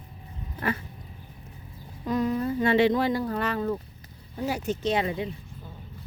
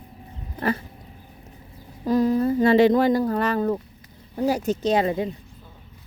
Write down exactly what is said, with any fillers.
อ่ะอืมนั่นเด่นน้อยนึงข้างล่างลูกมันใหญ่ที่แก่เลยเด่น